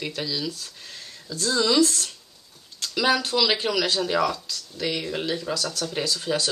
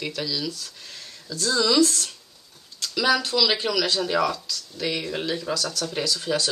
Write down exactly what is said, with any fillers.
byta jeans. jeans. Men tvåhundra kronor kände jag att det är väl lika bra att satsa på det. Sofias